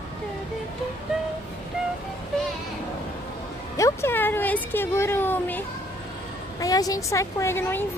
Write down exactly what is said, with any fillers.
Eu quero esse kigurumi. Aí a gente sai com ele no inverno.